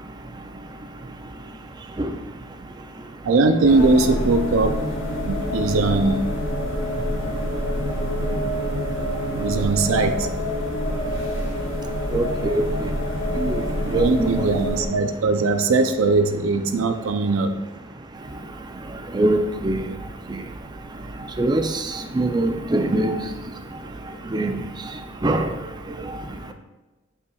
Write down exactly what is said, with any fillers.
I don't think those who woke up is on is on site. Okay, okay. I You don't think they're on site because I've searched for it. It's not coming up. Okay, okay. So let's move on to the next games.